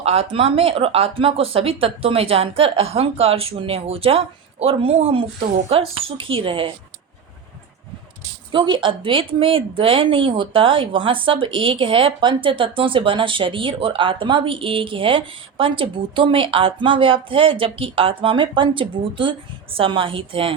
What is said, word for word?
आत्मा में और आत्मा को सभी तत्वों में जानकर अहंकार शून्य हो जा और मोह मुक्त होकर सुखी रहे। क्योंकि अद्वैत में द्वय नहीं होता, वहाँ सब एक है। पंच तत्वों से बना शरीर और आत्मा भी एक है। पंचभूतों में आत्मा व्याप्त है, जबकि आत्मा में पंचभूत समाहित हैं।